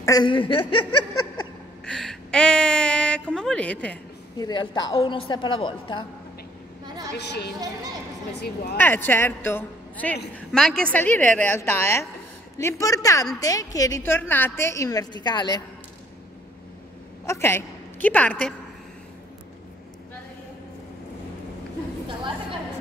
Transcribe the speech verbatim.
E come volete, in realtà, o uno step alla volta. Ma no, che scendi, come si vuole. Eh certo, sì. Ma anche salire in realtà, eh. L'importante è che ritornate in verticale. Ok, chi parte?